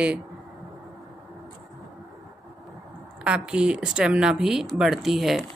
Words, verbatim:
आपकी स्टेमिना भी बढ़ती है।